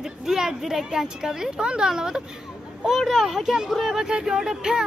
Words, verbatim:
diğer direkten çıkabilir. Onu da anlamadım. Orada hakem buraya bakarken orada penaltı